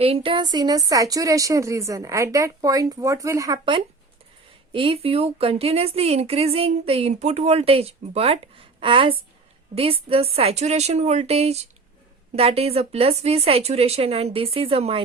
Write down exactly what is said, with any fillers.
enters in a saturation region. At that point, what will happen? If you continuously increasing the input voltage, but as this the saturation voltage, that is a plus V saturation and this is a minus